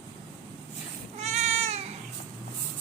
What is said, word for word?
(no speech)